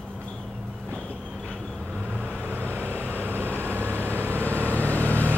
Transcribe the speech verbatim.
(no speech)